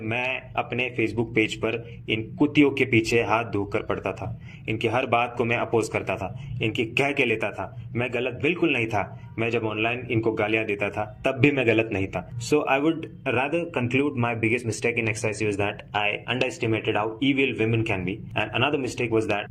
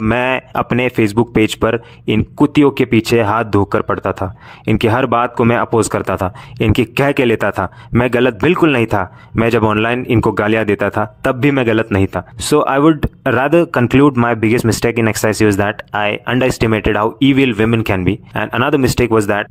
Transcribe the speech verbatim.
मैं अपने Facebook page पर इन कुत्तियों के पीछे हाथ धोकर पड़ता था। इनकी हर बात को मैं अपोज करता था, इनकी कह के लेता था। मैं गलत बिल्कुल नहीं था। मैं जब ऑनलाइन इनको गालियां देता था तब भी मैं गलत नहीं था। सो I would rather conclude my biggest mistake in एक्साइसिव is that I under estimated how evil women can be, and another mistake was that